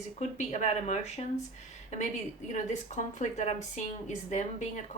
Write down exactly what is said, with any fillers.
It could be about emotions, and maybe, you know, this conflict that I'm seeing is them being at